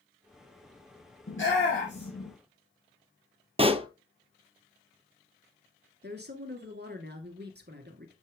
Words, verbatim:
Ass! There is someone over the water now who weeps when I don't return.